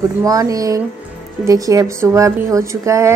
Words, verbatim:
Good morning. देखिए अब सुबह भी हो चुका है